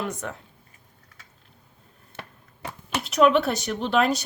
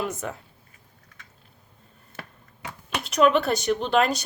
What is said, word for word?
İki çorba kaşığı buğday nişastası.